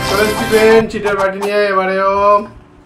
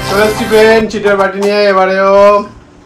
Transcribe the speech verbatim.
চলে এসছি ফ্রেন্ড চিটের বাটি নিয়ে এবারেও